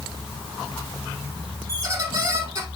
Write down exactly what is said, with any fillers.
(no speech)